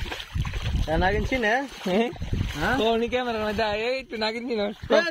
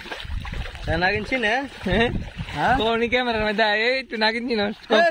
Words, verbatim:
Nakin sini ya? Hah? Kalau ini kamera ada, itu nakin sini.